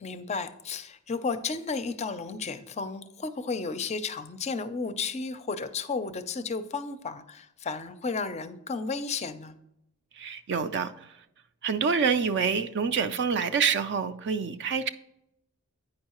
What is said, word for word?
明白。如果真的遇到龙卷风，会不会有一些常见的误区或者错误的自救方法，反而会让人更危险呢？有的，很多人以为龙卷风来的时候可以开